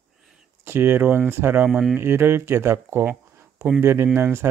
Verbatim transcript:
지혜로운 사람은 이를 깨닫고 분별 있는 사람은